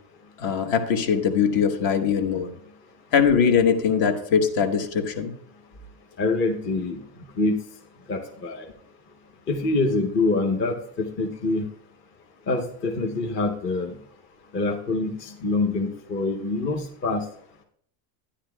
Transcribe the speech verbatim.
uh, appreciate the beauty of life even more. Have you read anything that fits that description? I read The Great Gatsby a few years ago, and that's definitely that's definitely had the melancholic longing for a lost past.